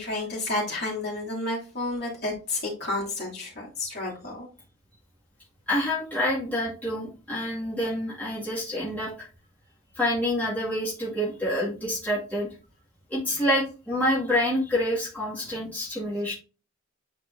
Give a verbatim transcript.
Trying to set time limits on my phone, but it's a constant str- struggle. I have tried that too, and then I just end up finding other ways to get uh, distracted. It's like my brain craves constant stimulation.